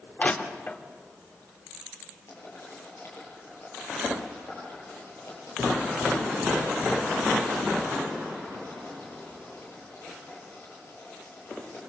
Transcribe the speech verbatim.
(no speech)